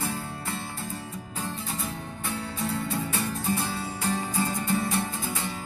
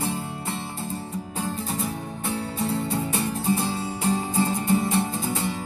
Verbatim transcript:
(no speech)